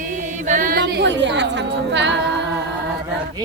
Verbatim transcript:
많은 복 받아